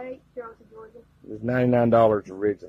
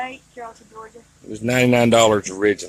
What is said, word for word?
Here out to Georgia. It was ninety-nine dollars originally.